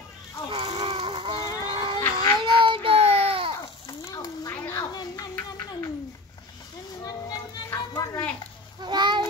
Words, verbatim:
หมดเลย